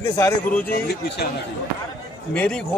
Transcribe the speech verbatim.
सारे गुरुजी मेरी